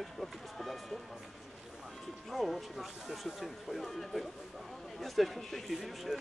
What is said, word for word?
Eksport i gospodarstwo? No, oczywiście, też Twoje, jesteśmy w tej chwili już